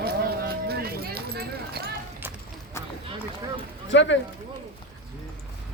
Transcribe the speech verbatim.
Seven.